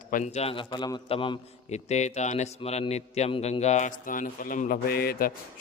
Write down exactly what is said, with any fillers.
పంచాంగ ఫలముత్తమం ఇత్తేతాని స్మరన్ నిత్యం గంగాస్నాన ఫలం లభేత్